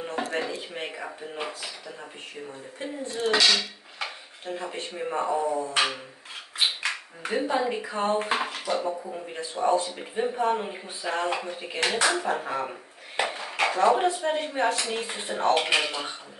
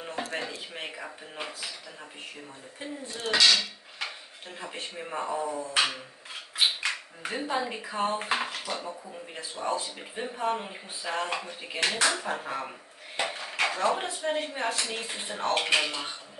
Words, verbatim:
noch wenn ich Make-up benutze, dann habe ich hier meine Pinsel. Dann habe ich mir mal auch Wimpern gekauft. Ich wollte mal gucken, wie das so aussieht mit Wimpern. Und ich muss sagen, ich möchte gerne Wimpern haben. Ich glaube, das werde ich mir als nächstes dann auch mal machen.